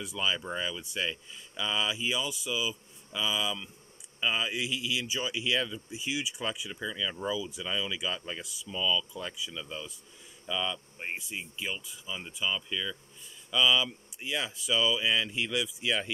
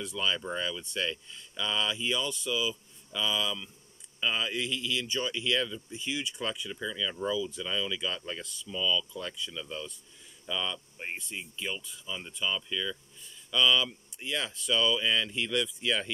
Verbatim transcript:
his library, I would say. Uh, he also um, uh, he, he enjoyed. He had a huge collection apparently on Rhodes, and I only got like a small collection of those. Uh, you see gilt on the top here. Um, yeah. So and he lived. Yeah. He